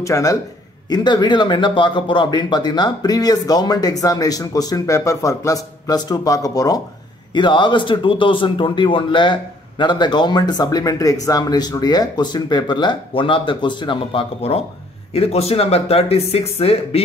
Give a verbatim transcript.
channel. இந்த video நம்ம என்ன பார்க்க போறோம் அப்படினு பாத்தீங்கன்னா previous government examination question paper for class plus two பார்க்க போறோம். இது ஆகஸ்ட் twenty twenty-one ல நடந்த government supplementary examination உடைய question paperல one of the question நம்ம பார்க்க போறோம். இது question number thirty-six B